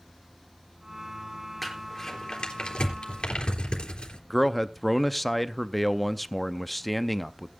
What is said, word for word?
The girl had thrown aside her veil once more and was standing up with